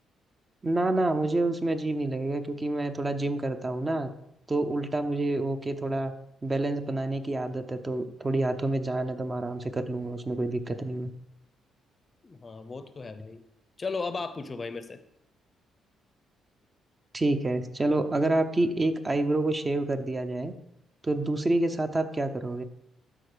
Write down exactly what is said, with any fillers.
ना ना, मुझे उसमें अजीब नहीं लगेगा क्योंकि मैं थोड़ा जिम करता हूँ ना। तो उल्टा मुझे ओके थोड़ा बैलेंस बनाने की आदत है, तो थोड़ी हाथों में जान है तो मैं आराम से कर लूंगा, उसमें कोई दिक्कत नहीं है। हाँ वो तो है भाई। चलो अब आप पूछो भाई मेरे से। ठीक है चलो, अगर आपकी एक आईब्रो को शेव कर दिया जाए तो दूसरी के साथ आप क्या करोगे?